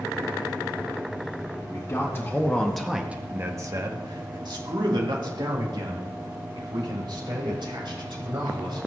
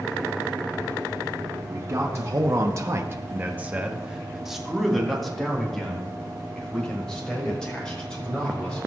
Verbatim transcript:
"We've got to hold on tight," Ned said. "Screw the nuts down again. If we can stay attached to the Nautilus,